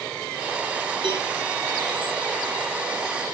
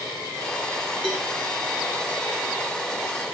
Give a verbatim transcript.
(no speech)